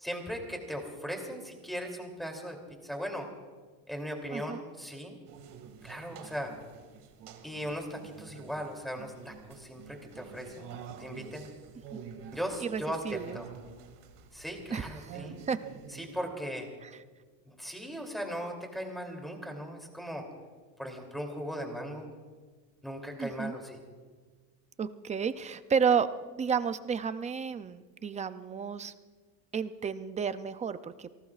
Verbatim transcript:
Siempre que te ofrecen si quieres un pedazo de pizza, bueno, en mi opinión, Ujú. sí, claro, o sea, y unos taquitos igual, o sea, unos tacos siempre que te ofrecen, te inviten. Yo s yo Irresistibles. acepto. Sí, claro, sí. Sí, porque sí, o sea, no te caen mal nunca, ¿no? Es como, por ejemplo, un jugo de mango, nunca cae mal, Ujú. ¿o sí? Okey, pero digamos, déjame, digamos, entender mejor, porque